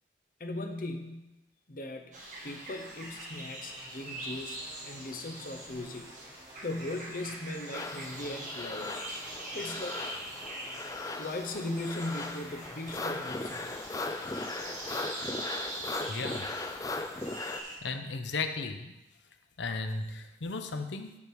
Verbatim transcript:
And one thing that people eat snacks, drink juice, and listen soft music. The whole place smells like mehendi and flowers. It's like quiet celebration before the big stage music. Yeah, and exactly. And you know something?